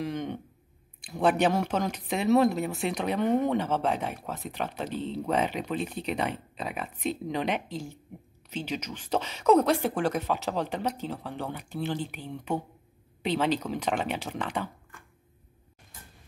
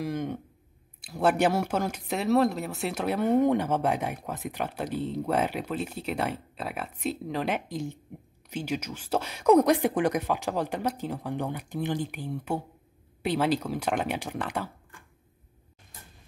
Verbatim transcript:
guardiamo un po' notizie del mondo, vediamo se ne troviamo una. Vabbè dai, qua si tratta di guerre politiche, dai ragazzi, non è il video giusto. Comunque questo è quello che faccio a volte al mattino quando ho un attimino di tempo prima di cominciare la mia giornata.